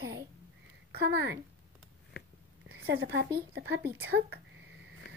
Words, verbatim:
Okay, come on, says the puppy. The puppy took